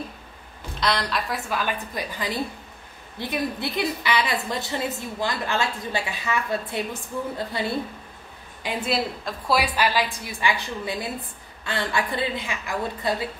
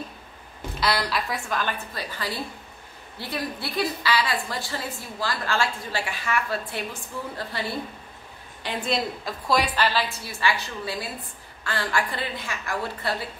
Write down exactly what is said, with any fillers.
Um, I, first of all, I like to put honey. You can you can add as much honey as you want, but I like to do like a half a tablespoon of honey. And then, of course, I like to use actual lemons. Um, I cut it in half. I would cut it